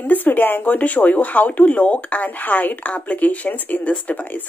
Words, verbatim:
In this video, I am going to show you how to lock and hide applications in this device.